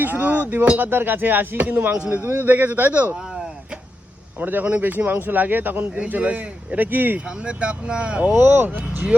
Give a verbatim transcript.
শুধু দিবঙ্করদার কাছে আসি কিন্তু মাংস নেই, তুমি তো দেখেছো তাই তো? আমরা যখনই বেশি মাংস লাগে তখন তুমি চলে। এটা কি সামনের দাপনা? ও জিও